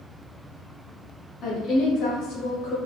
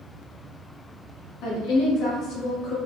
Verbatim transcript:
An inexhaustible